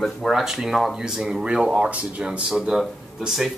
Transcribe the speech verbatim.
But we're actually not using real oxygen, so the, the safety